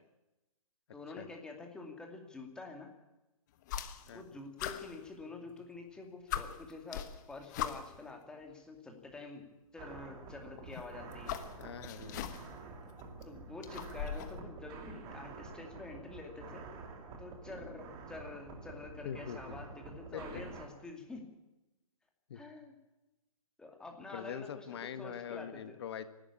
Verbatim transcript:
तो उन्होंने अच्छा। क्या किया था कि उनका जो जूता है ना, वो हाँ। जूते के नीचे, दोनों जूतों के नीचे वो फ- कुछ ऐसा फर्श जो आजकल आता है जिससे चलते टाइम चर चर की आवाज आती है, हाँ हाँ हाँ। तो वो चिपकाया था। तो वो जब भी स्टेज पे एंट्री लेते थे तो चर चर चर करके ऐसे आवाज निकलती, तो ऑडियंस हंसती थी। तो अपना अलग प्रेजेंस अलग ऑफ कुछ ना कुछ माइंड सोच के है, आते थे। इम्प्रोवाइज